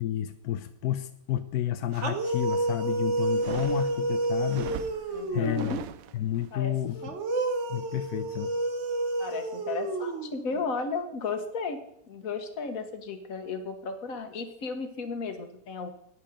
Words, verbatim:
Isso, por, por, por ter essa narrativa, sabe, de um plano tão arquitetado, é, é muito, Parece, muito perfeito, sabe? parece interessante, viu? Olha, gostei. Gostei dessa dica. Eu vou procurar. E filme, filme mesmo. Tu tem algum